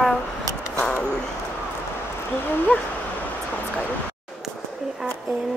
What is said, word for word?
Um, and yeah, that's how it's going. We are in